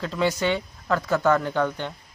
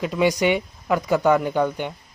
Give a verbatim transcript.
Bracket में से अर्थ का तार निकालते हैं।